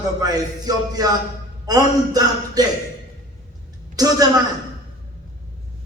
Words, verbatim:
of Ethiopia on that day to the man